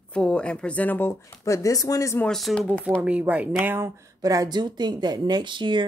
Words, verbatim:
full and presentable. But this one is more suitable for me right now. But I do think that next year